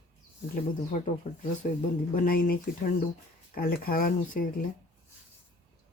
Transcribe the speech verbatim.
એટલે બધું ફટોફટ રસોઈ બધી બનાવી નાખી ઠંડુ, કાલે ખાવાનું છે એટલે